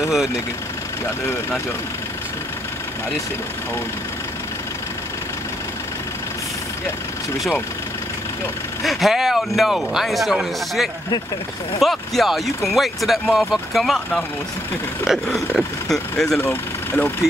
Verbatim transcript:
The hood nigga. You got the hood, not your. Nah, this shit looks cold. Yeah. Should we show him? Hell no, I ain't showing shit. Fuck y'all, you can wait till that motherfucker come out now. There's a little, a little piece.